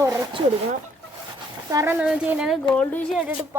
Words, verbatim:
ഉരച്ചു കൊടുക്കണം. കാരണം എന്താണെന്ന് വെച്ച് കഴിഞ്ഞാൽ ഗോൾഡ് ഫിഷ് ഇട്ടിട്ട്